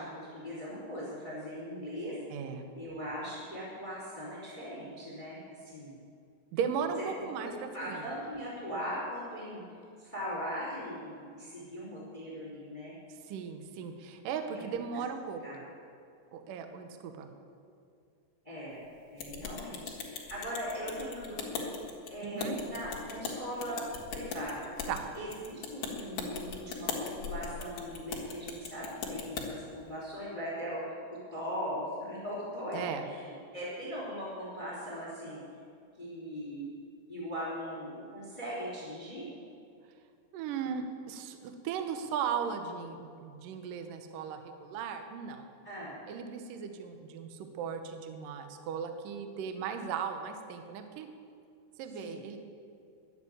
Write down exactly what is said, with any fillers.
português é uma coisa, fazer em inglês, É. eu acho que a atuação é diferente, né, assim, Demora um pouco mais pra a fluir. tanto em atuar quanto em falar e e seguir um roteiro ali, né. Sim, sim. É, porque É mais demora um pouco. complicado. O é oi, desculpa. É, é realmente. Agora eu tenho uma dúvida, eh, Uhum. na na escola privada, Tá. existe um limite, uma pontuação que a gente sabe que tem muitas pontuações, vai até o o TOEFL, o TOEFL, É. eh, tem alguma pontuação, assim, que que o aluno consegue atingir? Hum, s tendo só aula de de inglês na escola regular, não. Hã. Ele precisa de um de um suporte de uma escola que dê mais aula, mais tempo, né, porque você vê, Sim. ele